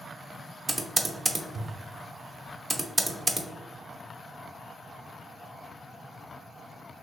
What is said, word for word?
(no speech)